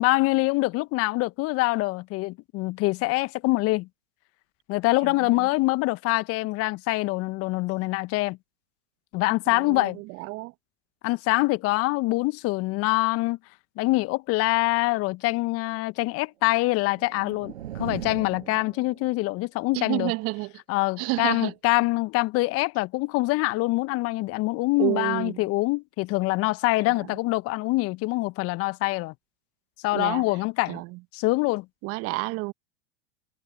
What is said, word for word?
bao nhiêu ly cũng được, lúc nào cũng được, cứ giao đồ thì thì sẽ sẽ có một ly. Người ta lúc đó người ta mới mới bắt đầu pha cho em rang xay đồ đồ đồ này nọ cho em. Và ăn sáng cũng vậy. Ăn sáng thì có bún sườn non, bánh mì ốp la, rồi chanh chanh ép tay là chanh à lộn, không phải chanh mà là cam chứ chứ chứ gì lộn chứ sao cũng chanh được. Ờ, cam cam cam tươi ép và cũng không giới hạn luôn, muốn ăn bao nhiêu thì ăn, muốn uống ừ. bao nhiêu thì uống. Thì thường là no say đó, người ta cũng đâu có ăn uống nhiều chứ mỗi một phần là no say rồi. Sau đó yeah. ngồi ngắm cảnh, yeah. sướng luôn. Quá đã luôn.